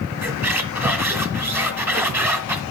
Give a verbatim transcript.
(no speech)